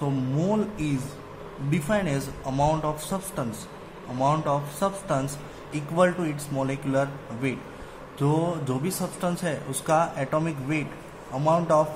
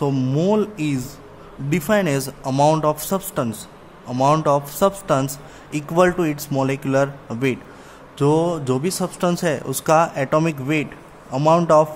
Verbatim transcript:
So mole is defined as amount of substance, amount of substance equal to its molecular weight. जो जो भी substance है उसका atomic weight amount of